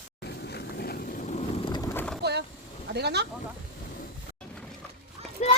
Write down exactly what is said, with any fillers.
뭐야? 아 내가 나? 어 나.